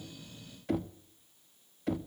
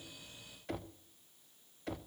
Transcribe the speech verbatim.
(no speech)